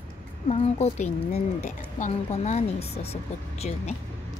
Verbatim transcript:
망고도 있는데 망고는 안에 있어서 못 주네.